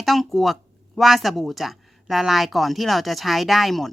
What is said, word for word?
ต้องกลัวว่าสบู่จะละลายก่อนที่เราจะใช้ได้หมด